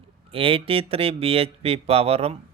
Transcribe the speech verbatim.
eighty three B H P പവറും